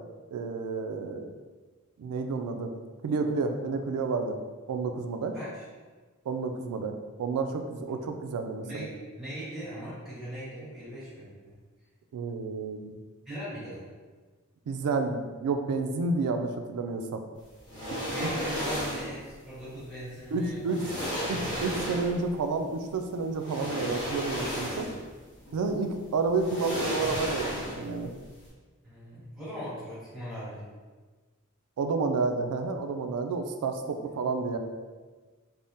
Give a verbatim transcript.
Ee, neydi onun adı? Clio Clio. Bende Clio vardı. on dokuz model. on dokuz model. Onlar çok güzel. O çok güzeldi mesela. Ne, neydi ama? Clio neydi? elli beş mi? Ee, Dizel miydi o? Dizel. Yok benzindi yanlış hatırlamıyorsam. üç sene önce falan, üç dört sene önce falan. Zaten ilk arabayı kullanmıştım o arabayı. O da mı otomatik modeldi? O da modeldi. O da modeldi. O start stoplu falan diye.